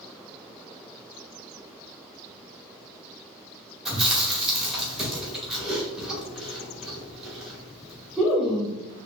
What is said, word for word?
(no speech)